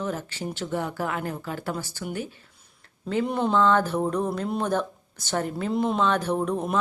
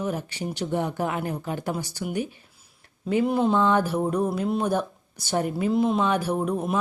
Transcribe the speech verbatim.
రక్షించుగాక అనే ఒక అర్థం వస్తుంది. మిమ్ము మాధవుడు మిమ్ము ద సారీ మిమ్ము మాధవుడు ఉమా